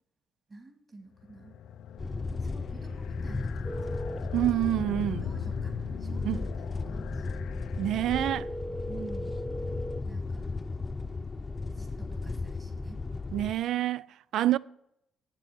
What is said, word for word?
なんていうのかな、すごい子供みたいな感じ。うんうんうん。少女か、少うん。女みたいな感じ。ねうん。なんか、嫉妬とかするしね。え。ねえ。あの